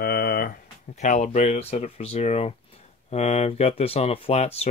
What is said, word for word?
uh, calibrate it, set it for zero. Uh, I've got this on a flat surface.